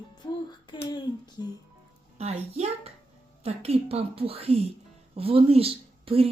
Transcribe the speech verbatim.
Пухкенькі. А як такі пампухи? Вони ж